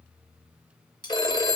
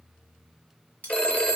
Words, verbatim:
(no speech)